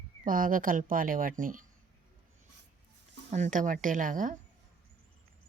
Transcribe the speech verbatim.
బాగా కలపాలి వాటిని అంత పట్టేలాగా